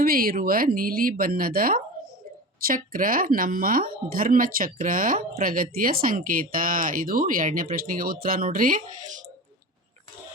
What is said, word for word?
ನಡುವೆ ಇರುವ ನೀಲಿ ಬಣ್ಣದ ಚಕ್ರ ನಮ್ಮ ಧರ್ಮಚಕ್ರ ಪ್ರಗತಿಯ ಸಂಕೇತ. ಇದು ಎರಡನೇ ಪ್ರಶ್ನೆಗೆ ಉತ್ತರ ನೋಡ್ರಿ.